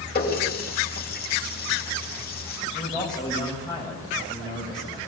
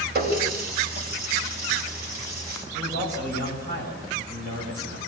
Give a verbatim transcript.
He was also a young pilot, as we noted.